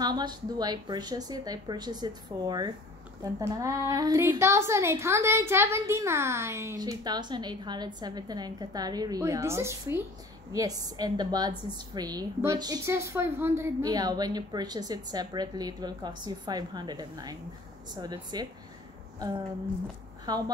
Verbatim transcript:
How much do I purchase it? I purchase it for three thousand eight hundred seventy-nine. three thousand eight hundred seventy-nine Qatari riyals. Wait, this is free? Yes, and the buds is free. But which, it says five hundred nine. Yeah, when you purchase it separately, it will cost you five hundred nine. So that's it. Um, how much?